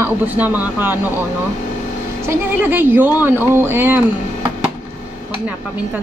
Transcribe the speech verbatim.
Ubos na mga kano, no? Saan niya nilagay yun? O M. Huwag na, paminta